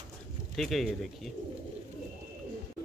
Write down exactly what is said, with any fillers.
ठीक है, ये देखिए।